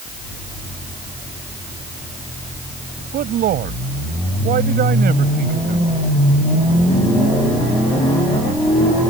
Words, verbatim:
Good Lord, why did I never think of it?